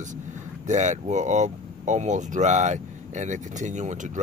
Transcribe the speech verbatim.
that were all, almost dry, and they're continuing to dry.